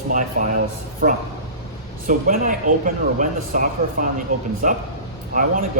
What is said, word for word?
my files from. So when I open, or when the software finally opens up, I want to go